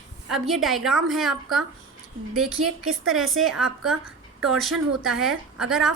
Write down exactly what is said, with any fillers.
अब ये डायग्राम है आपका, देखिए किस तरह से आपका टॉर्शन होता है। अगर आप